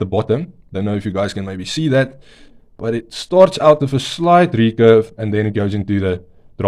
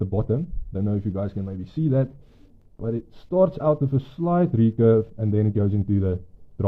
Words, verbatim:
the bottom. Don't know if you guys can maybe see that, but it starts out with a slight recurve and then it goes into the